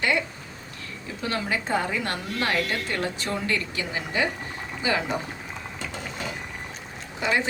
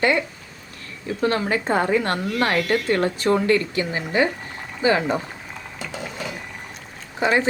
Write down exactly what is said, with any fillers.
ഇപ്പോൾ നമ്മുടെ കറി നന്നായിട്ട് തിളച്ചുകൊണ്ടിരിക്കുന്നുണ്ട്. ഇത് കണ്ടോ, കറി